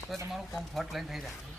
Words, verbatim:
તો તમારું કોમ ફટ લઈને થઈ જાય.